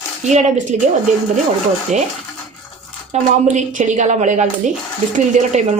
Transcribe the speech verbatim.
ಈರಡೆ ಬಿಸಿಲಿಗೆ ಒಂದೇ ದಿನದಲ್ಲಿ ಒಣಗೋಗುತ್ತೆ. ನಾವು ಮಾಮೂಲಿ ಚಳಿಗಾಲ ಮಳೆಗಾಲದಲ್ಲಿ ಬಿಸಿಲಿಲ್ದಿರೋ ಟೈಮಲ್ಲಿ